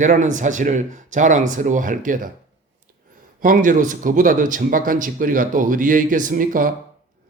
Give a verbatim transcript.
라는 사실을 자랑스러워할 게다. 황제로서 그보다 더 천박한 짓거리가 또 어디에 있겠습니까?